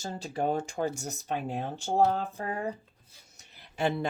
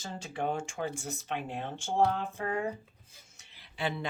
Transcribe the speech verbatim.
to go towards this financial offer. And